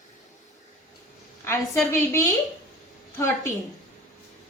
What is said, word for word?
Answer will be thirteen.